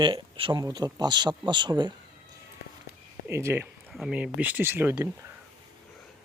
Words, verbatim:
সম্ভবত পাঁচ সাত মাস হবে। এই যে আমি বৃষ্টি ছিল ওই দিন,